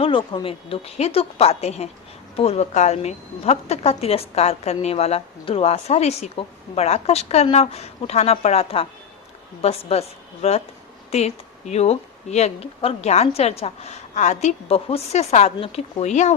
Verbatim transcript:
लोकों में दुख ही दुख पाते हैं। पूर्व काल में भक्त का तिरस्कार करने वाला दुर्वासा ऋषि को बड़ा कष्ट करना उठाना पड़ा था। बस बस व्रत, तीर्थ, योग, यज्ञ और ज्ञान चर्चा आदि बहुत से साधनों की कोई